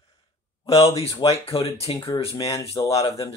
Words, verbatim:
Well, these white-coated tinkerers managed a lot of them to